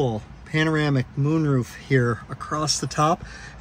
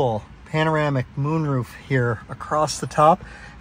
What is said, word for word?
Panoramic moonroof here across the top.